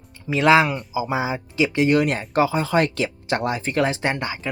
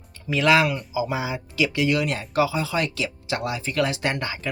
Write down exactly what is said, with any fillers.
มีร่างออกมาเก็บเยอะๆเนี่ยก็ค่อยๆเก็บจากลาย Figure Line Standard ก็